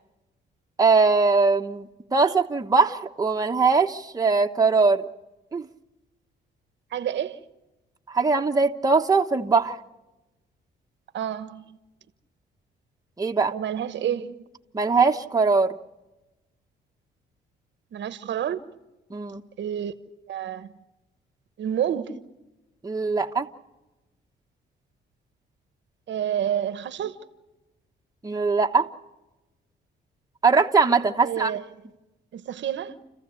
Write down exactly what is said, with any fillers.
آم، طاسة في البحر وملهاش آه، قرار. حاجة ايه؟ حاجة عاملة زي الطاسة في البحر. اه. ايه بقى؟ وملهاش ايه؟ ملهاش قرار. ملهاش قرار. مم. ال- آه، الموج. لا. آه، الخشب. لا. قربتي عامة، حاسة. آه، السفينة.